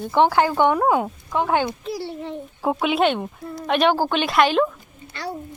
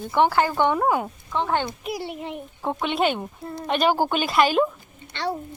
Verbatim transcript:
कौन खाइबू कहनु कौन खाइबू कुकुली खाइबू आ जब कुकुली खाइलु